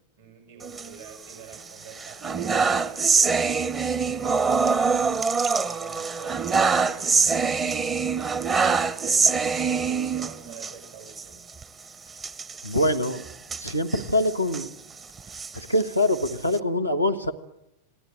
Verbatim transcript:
I'm not the same anymore. I'm not the same. I'm not the same. Bueno, siempre sale con... Es que es raro porque sale con una bolsa.